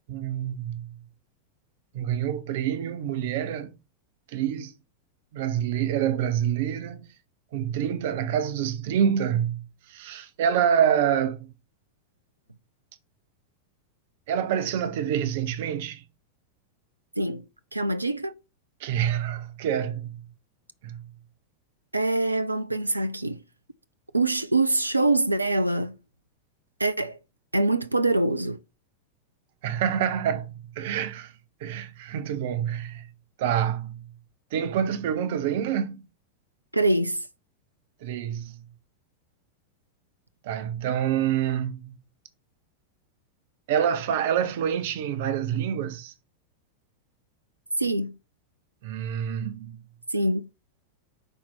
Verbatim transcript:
Hum, ganhou o prêmio Mulher Atriz Brasileira, era brasileira, com trinta na casa dos trinta. Ela, ela apareceu na T V recentemente? Sim. Quer uma dica? Quer, quer. É, vamos pensar aqui. Os, os shows dela é, é muito poderoso. Muito bom. Tá. Tem quantas perguntas ainda? Três. Três. Tá, então. Ela, fa... ela é fluente em várias línguas? Sim, Hum, sim.